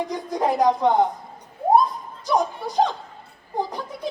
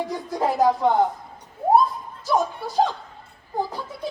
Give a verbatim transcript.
বুঝতে পারি না আপা।